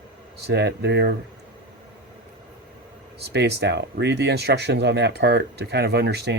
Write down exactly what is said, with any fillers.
so that they're spaced out. Read the instructions on that part to kind of understand